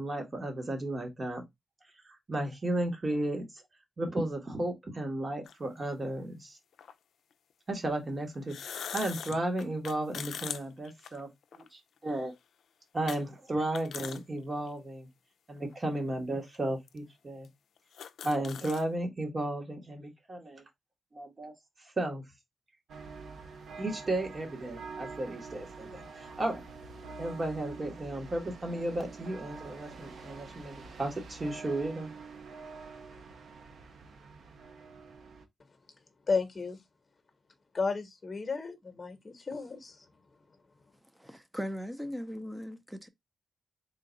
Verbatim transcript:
light for others. I do like that. My healing creates ripples of hope and light for others. Actually, I like the next one too. I am thriving, evolving, and becoming my best self each day. I am thriving, evolving, and becoming my best self each day. I am thriving, evolving, and becoming my best self each day, every day. I said each day, same day. All right. Everybody have a great day on purpose. I'm going to yield back to you, Angela, unless you, unless you maybe pass it to Sharita. Thank you. Goddess Reader, the mic is yours. Grand Rising, everyone. Good to